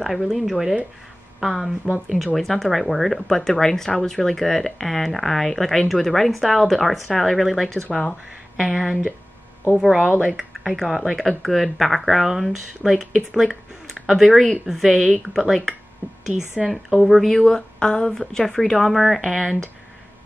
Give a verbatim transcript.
I really enjoyed it. Um, well, enjoy is not the right word, but the writing style was really good, and I like I enjoyed the writing style. The art style I really liked as well, and overall, like, I got like a good background. Like, it's like a very vague but like decent overview of Jeffrey Dahmer, and